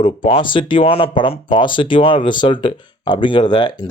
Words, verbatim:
ஒரு பாசிட்டிவான படம், பாசிட்டிவான ரிசல்ட் அப்படிங்கிறத இந்த